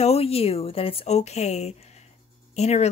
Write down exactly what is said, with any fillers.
show you that it's okay in a relationship